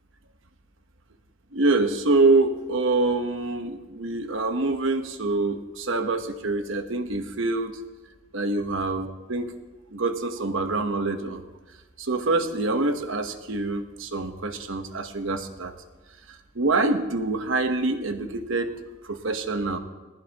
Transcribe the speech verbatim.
Yeah, so um, we are moving to cybersecurity. I think a field that you have, I think, gotten some background knowledge on. So, firstly, I wanted to ask you some questions as regards to that. Why do highly educated professionals